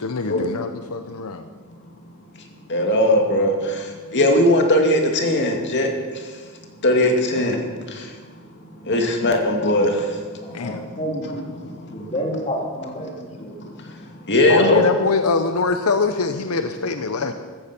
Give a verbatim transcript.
Them niggas do not be fucking around. At all, bro. Yeah, we won thirty-eight to ten, Jack. thirty-eight to ten. They smacked my boy. Yeah. Oh, that boy, uh, Lenore Sellers, yeah, he made a statement last